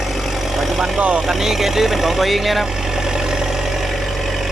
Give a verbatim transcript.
ปัจจุบันก็คันนี้แกซื้อเป็นของตัวเองเลยนะ